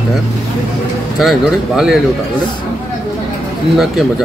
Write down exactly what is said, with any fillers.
ಚೆನ್ನಾಗಿ ನೋಡಿ ಬಾಲ್ ಹೇಳಿ ಊಟ ನೋಡಿ ತಿನ್ನಕ್ಕೆ ಮಜಾ.